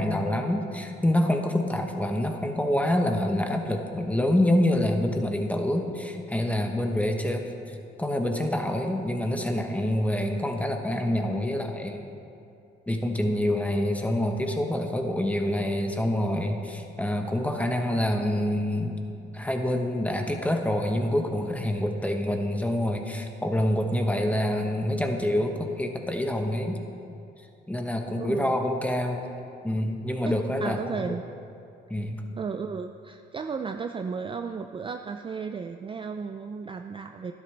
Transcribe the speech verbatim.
đồng lắm, nó không có phức tạp và nó không có quá là là áp lực lớn giống như là bên thương mại điện tử hay là bên creative, có thể bên sáng tạo ấy, nhưng mà nó sẽ nặng về có một cái là phải ăn nhậu với lại đi công trình nhiều này, xong rồi tiếp xúc với lại khói bụi nhiều này, xong rồi à, cũng có khả năng là ừm, hai bên đã ký kết rồi nhưng mà cuối cùng khách hàng quỵt tiền mình, xong rồi một lần quỵt như vậy là mấy trăm triệu, có khi cả tỷ đồng ấy, nên là cũng rủi ro cũng cao. Ừ, nhưng mà Ê, được cái à là có phải ừ, ừ ừ chắc hôm nào tôi phải mời ông một bữa cà phê để nghe ông đàm đạo về